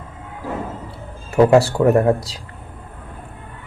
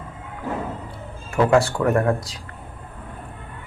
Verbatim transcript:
Focus করে দেখাচ্ছি।